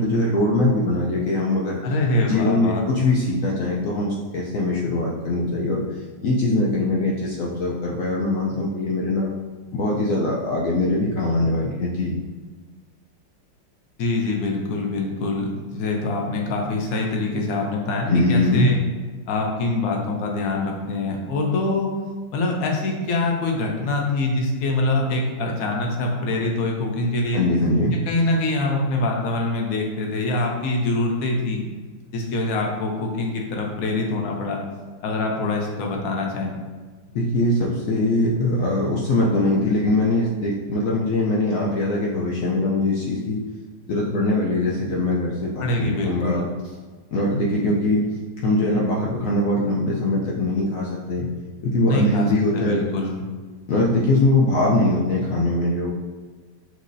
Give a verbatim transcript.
जो है road map भी बना लिया कि हम अगर अरे वाह, जीवन में वाह! कुछ भी सीखना चाहें तो हम उसको कैसे हमें शुरुआत करनी चाहिए और ये चीज़ मैं कहीं न कहीं अच्छे से ऑब्ज़र्व कर पाया और मैं मानता हूँ कि ये मेरे ना बहुत ही ज़्यादा आगे मेरे भी काम आने वाली है। जी। जी, जी, बिल्कुल, बिल्कुल। ये तो आपने काफ़ी सही तरीके से आपने बताया ना कि हुँ, कैसे हुँ। आप किन बातों का ध्यान रखते हैं। और तो मतलब ऐसी क्या कोई घटना थी जिसके मतलब एक अचानक से आप प्रेरित हुए कुकिंग के लिए? हाँ जी, हाँ जी। या कहीं न कहीं आप अपने वातावरण में देखते थे या आपकी ज़रूरतें थी, जिसकी वजह से आपको कुकिंग की तरफ प्रेरित होना पड़ा? अगर आप थोड़ा इसका बताना चाहें। देखिए सबसे अ अ, उस समय तो नहीं थी लेकिन मैंने इस देख मतलब मुझे मैंने यहाँ किया था कि भविष्य में ना मुझे इस चीज़ की ज़रूरत पड़ने वाली है जैसे जब मैं घर से बाहर पड़ेगी निकलूँगा। बिल्कुल। और देखिए क्योंकि हम जो है ना बाहर का खाना बहुत लंबे समय तक नहीं खा सकते क्योंकि वो नहीं खा अनहेल्दी सकते, होता है बिल्कुल। और देखिए उसमें वो भाव नहीं होते हैं खाने में जो